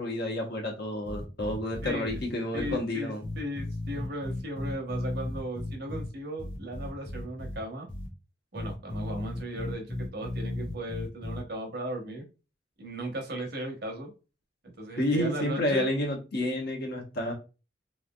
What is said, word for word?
ruido ahí afuera, todo, todo sí, terrorífico y vos sí, escondido. Sí, sí, siempre, siempre me pasa cuando, si no consigo lana para hacerme una cama, bueno, cuando jugamos en servidor, de hecho que todos tienen que poder tener una cama para dormir, y nunca suele ser el caso. Entonces, sí, siempre noche, hay alguien que no tiene, que no está.